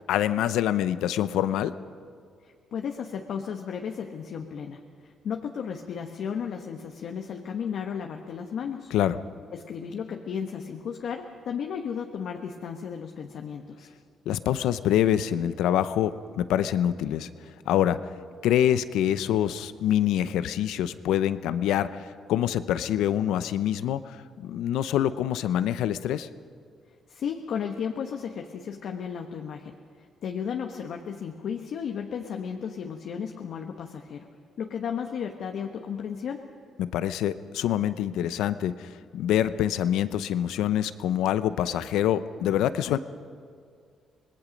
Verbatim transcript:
además de la meditación formal? Puedes hacer pausas breves de atención plena. Nota tu respiración o las sensaciones al caminar o lavarte las manos. Claro. Escribir lo que piensas sin juzgar también ayuda a tomar distancia de los pensamientos. Las pausas breves en el trabajo me parecen útiles. Ahora, ¿crees que esos mini ejercicios pueden cambiar cómo se percibe uno a sí mismo, no solo cómo se maneja el estrés? Sí, con el tiempo esos ejercicios cambian la autoimagen. Te ayudan a observarte sin juicio y ver pensamientos y emociones como algo pasajero, lo que da más libertad y autocomprensión. Me parece sumamente interesante ver pensamientos y emociones como algo pasajero. De verdad que suena